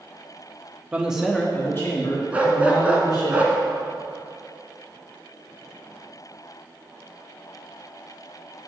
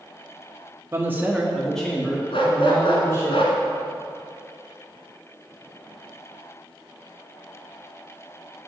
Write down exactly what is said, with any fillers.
From the center of the chamber came a noise of shouting.